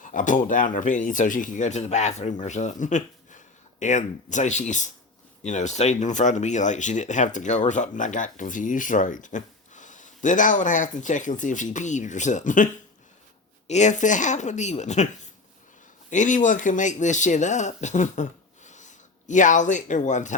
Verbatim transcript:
I pulled down her panties so she could go to the bathroom or something. And so she's, you know, stayed in front of me like she didn't have to go or something. I got confused, right? Then I would have to check and see if she peed or something. If it happened even. Anyone can make this shit up. Yeah, I licked her one time.